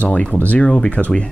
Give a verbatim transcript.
is all equal to zero because we